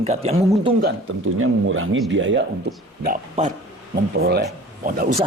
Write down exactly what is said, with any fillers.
Yang menguntungkan tentunya mengurangi biaya untuk dapat memperoleh modal usaha.